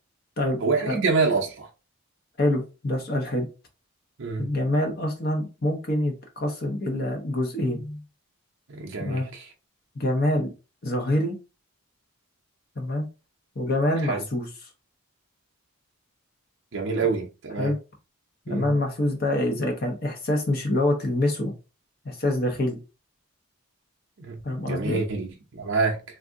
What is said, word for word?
طيب هو يعني ايه ه- جمال اصلا؟ حلو، ده سؤال حلو. مم. الجمال أصلا ممكن يتقسم إلى جزئين. جميل. تمام. جمال ظاهري، تمام، وجمال حلو. محسوس. جميل قوي، حلو. تمام. جمال مم. محسوس بقى إذا كان إحساس مش اللي هو تلمسه، إحساس داخلي. مم. فاهم قصدي؟ جميل، معاك.